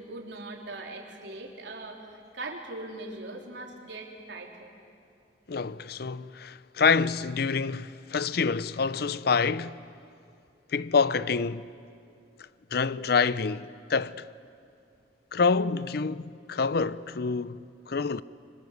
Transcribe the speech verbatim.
would not uh, escalate, uh, control measures must get tighter. Okay, so crimes during festivals also spike: pickpocketing, drunk driving, theft. Crowd give cover to criminals.